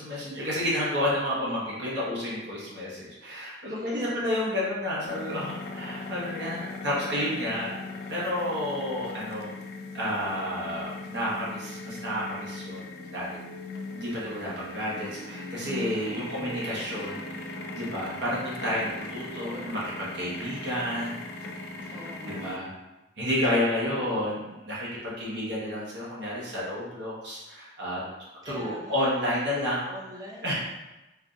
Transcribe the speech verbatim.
Messenger kasi ginagawa ng mga pamangkin ko, yung nauso yung voice message. Sabi ko, "Puwede naman na yung gano'n, ah," sabi ko. Sabi niya, tapos ayun nga, pero ano, ah, nakakamiss, mas nakakamiss yun dati. Di pa daw dapat gadgets, kasi yung komunikasyon, di ba, parang dun tayo natututo na makipagkaibigan, di ba? Hindi gaya ngayon, nakikipagkaibigan na lang sila kunyari sa Roblox, ah, through online na lang. Online.